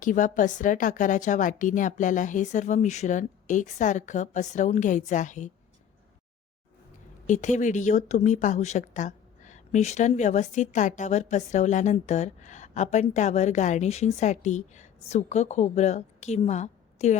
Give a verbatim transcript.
किंवा पसरट आकाराच्या वाटीने आपल्याला हे सर्व मिश्रण एकसारखं पसरवून घ्यायचं आहे। इथे व्हिडिओत तुम्ही पाहू शकता, मिश्रण व्यवस्थित ताटावर पसरवल्यानंतर आपण त्यावर गार्निशिंगसाठी सुकं खोबरं किंवा तिळा